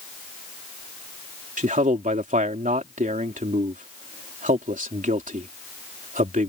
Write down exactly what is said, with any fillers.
She huddled by the fire, not daring to move, helpless and guilty, a big